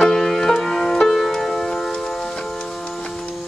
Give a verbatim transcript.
(no speech)